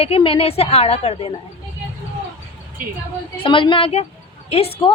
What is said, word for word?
लेकिन मैंने इसे आड़ा कर देना है, समझ में आ गया। इसको